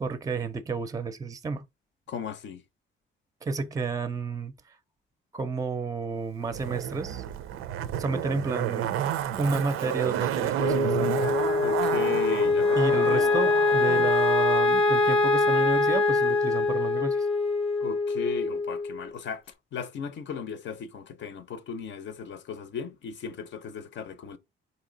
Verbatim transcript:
porque hay gente que abusa de ese sistema, ¿Cómo así? que se quedan como más semestres, someten en plan una materia, dos materias por semestre, Ok, ya te y el entiendo. resto de la, del tiempo que están en la universidad, pues lo utilizan para los negocios. Ok, opa, qué mal. O sea, lástima que en Colombia sea así, como que te den oportunidades de hacer las cosas bien y siempre trates de sacarle como el